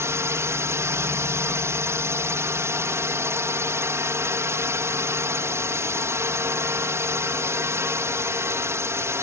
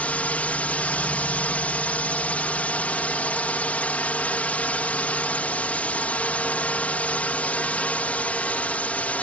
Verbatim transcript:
(no speech)